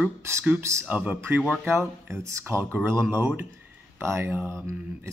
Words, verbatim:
scoops of a pre-workout. It's called Gorilla Mode by um, it's